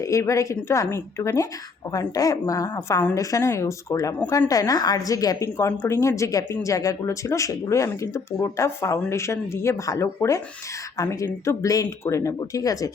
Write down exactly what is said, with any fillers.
তো এবারে কিন্তু আমি একটুখানি ওখানটায় ফাউন্ডেশনও ইউজ করলাম, ওখানটায় না, আর যে গ্যাপিং কন্ট্রোলিংয়ের যে গ্যাপিং জায়গাগুলো ছিল সেগুলোই আমি কিন্তু পুরোটা ফাউন্ডেশন দিয়ে ভালো করে আমি কিন্তু ব্লেন্ড করে নেব, ঠিক আছে।